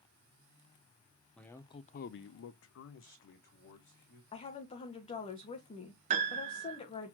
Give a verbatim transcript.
My Uncle Toby looked earnestly towards Hugh. I haven't the hundred dollars with me, but I'll send it right